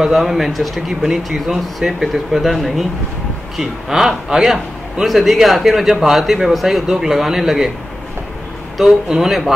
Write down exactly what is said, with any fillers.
फ़ज़ा में मैनचेस्टर की बनी चीज़ों से प्रतिस्पर्धा नहीं की। हाँ आ गया। उन्नीस सदी के आखिर में जब भारतीय व्यवसायी उद्योग लगाने लगे तो उन्होंने